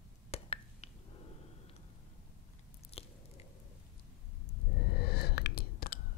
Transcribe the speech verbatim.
Sognatore.